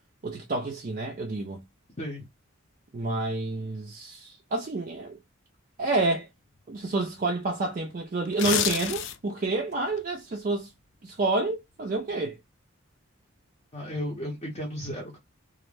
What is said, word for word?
O TikTok em si, né? Eu digo. Sei. Mas. Assim, é. é. As pessoas escolhem passar tempo com aquilo ali. Eu não entendo por quê, mas né, as pessoas escolhem fazer o quê? Ah, eu, eu não entendo zero.